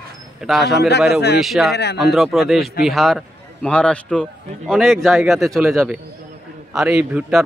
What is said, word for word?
এটা আসামের বাইরে উড়িষ্যা, অন্ধ্রপ্রদেশ, বিহার, মহারাষ্ট্র অনেক জায়গাতে চলে যাবে। আর এই ভুট্টার